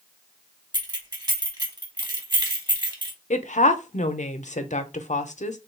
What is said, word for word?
"It hath no name," said Doctor Faustus.